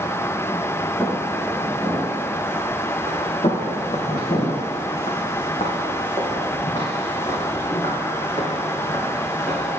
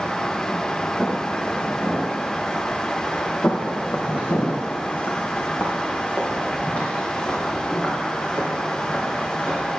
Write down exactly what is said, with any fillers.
(no speech)